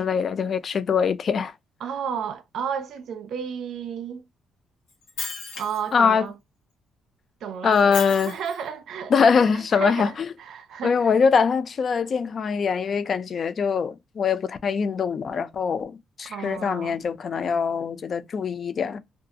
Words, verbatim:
类的，就会吃多一点。哦哦，是准备哦，懂啊，了懂了。呃，对，什么呀？我就我就打算吃的健康一点，因为感觉就我也不太运动嘛，然后吃上面哦就可能要觉得注意一点儿。